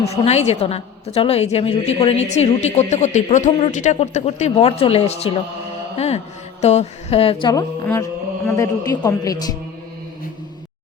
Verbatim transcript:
শোনাই যেত না। তো চলো এই যে আমি রুটি করে নিচ্ছি। রুটি করতে করতেই প্রথম রুটিটা করতে করতেই বর চলে এসেছিল। হ্যাঁ, তো চলো আমার আমাদের রুটি কমপ্লিট।